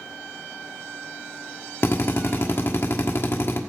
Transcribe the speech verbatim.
(no speech)